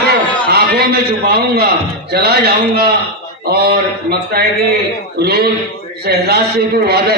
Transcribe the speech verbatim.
आंखों में छुपाऊंगा, चला जाऊंगा और मकता है कि रोज शहजाद से तो वादा